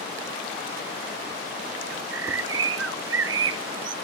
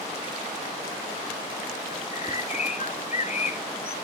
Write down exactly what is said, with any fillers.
(no speech)